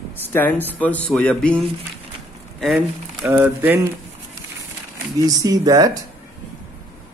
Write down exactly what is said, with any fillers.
stands for soybean, and uh, then we see that